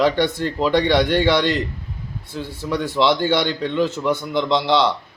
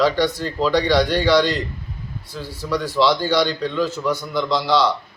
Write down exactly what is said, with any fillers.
doctor Shri Kotagiri Ajay గారి శ్రీమతి స్వాతి గారి పెళ్లి శుభ సందర్భంగా